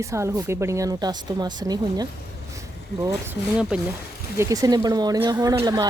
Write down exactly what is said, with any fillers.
ਸਾਲ ਹੋ ਗਏ ਬਣੀਆਂ ਨੂੰ, ਟਸ ਤੋਂ ਮਸ ਨਹੀਂ ਹੋਈਆਂ, ਬਹੁਤ ਸੋਹਣੀਆਂ ਪਈਆਂ। ਜੇ ਕਿਸੇ ਨੇ ਬਣਵਾਉਣੀਆਂ ਹੋਣ ਅਲਮਾਰੀ